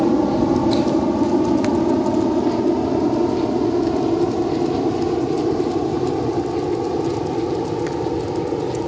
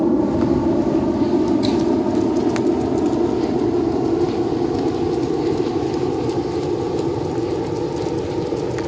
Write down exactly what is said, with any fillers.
(no speech)